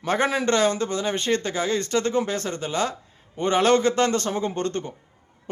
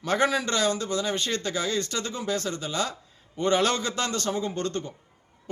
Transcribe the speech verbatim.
மகன் என்ற வந்து பார்த்தீங்கன்னா விஷயத்துக்காக இஷ்டத்துக்கும் பேசுறதில்ல. ஒரு அளவுக்கு தான் இந்த சமூகம் பொறுத்துக்கும்.